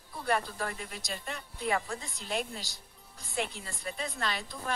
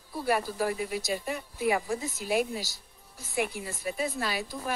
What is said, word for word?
Когато дойде вечерта, трябва да си легнеш. Всеки на света знае това.